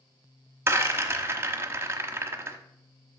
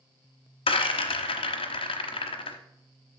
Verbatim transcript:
(no speech)